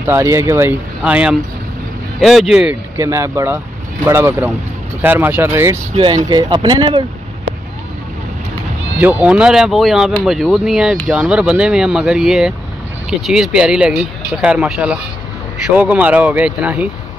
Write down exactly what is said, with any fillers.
तारी है कि भाई आई एम एजेड कि मैं बड़ा बड़ा बकरा हूँ। तो खैर माशाल्लाह रेट्स जो है इनके अपने ने, जो ओनर हैं वो यहाँ पे मौजूद नहीं है, जानवर बंधे हुए हैं, मगर ये है कि चीज़ प्यारी लगी। तो खैर माशाल्लाह शौक हमारा हो गया इतना ही।